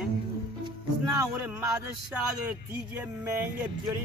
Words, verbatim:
那我的妈的，下个地界门也别的。